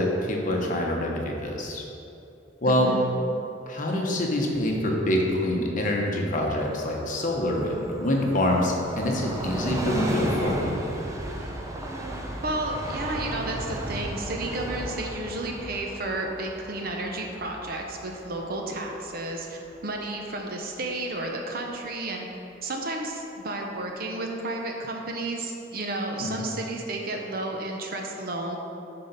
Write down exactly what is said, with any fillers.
that people are trying to remedy this. Well, Mhm. how do cities pay for big clean energy projects like solar and wind farms, and is it easy for them to afford? Well, yeah, you know, that's the thing. City governments, they usually pay for big clean energy projects with local taxes, money from the state or the country, and sometimes by working with private companies. You know, some cities, they get low interest loans